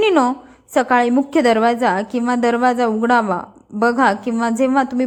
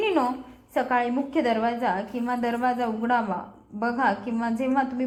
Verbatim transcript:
no सकाळी मुख्य दरवाजा किंवा दरवाजा उघडावा बघा किंवा जेव्हा तुम्ही